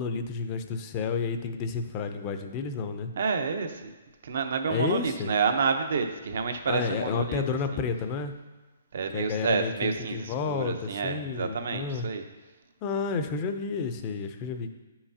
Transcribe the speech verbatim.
monolito gigante do céu e aí tem que decifrar a linguagem deles, não, né? É, esse. Que não é bem um é monolito, esse? né? É a nave deles, que realmente parece ah, é, um monolito. É uma pedrona assim. preta, não é? É meio, é, meio cinza escuro, assim, assim. É, exatamente, ah. isso aí. Ah, acho que eu já vi esse aí, acho que eu já vi.